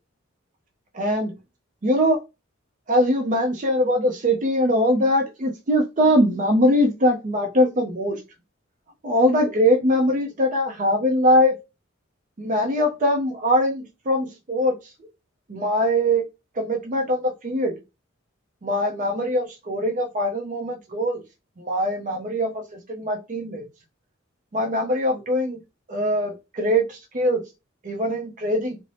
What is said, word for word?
And you know, as you mentioned about the city and all that, it's just the memories that matters the most. All the great memories that I have in life, many of them are in from sports. My commitment on the field, my memory of scoring a final moments goals, my memory of assisting my teammates, my memory of doing uh, great skills even in training.